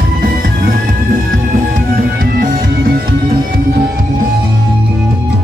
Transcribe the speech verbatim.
(no speech)